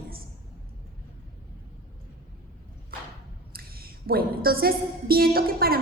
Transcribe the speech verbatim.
Bueno, entonces, viendo que para